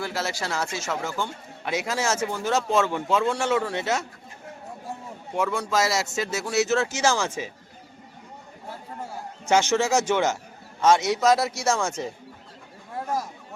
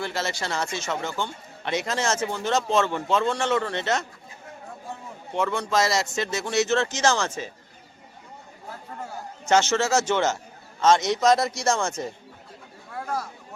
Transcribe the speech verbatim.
Collection আছে সব রকম। আর এখানে আছে বন্ধুরা পরবন, পরবন না লোটন, এটা পরবন পায়ের এক সেট দেখুন। এই জোড়ার কি দাম আছে? চারশো টাকা জোড়া। আর এই পায়রাটার কি দাম আছে?